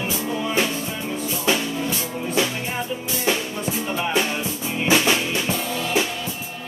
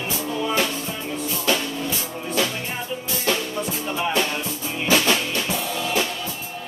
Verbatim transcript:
(no speech)